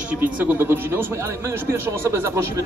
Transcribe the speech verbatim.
trzydzieści pięć sekund do godziny ósmej, ale my już pierwszą osobę zaprosimy.